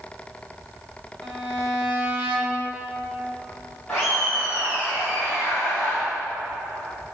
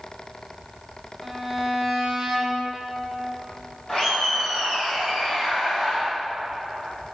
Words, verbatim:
(no speech)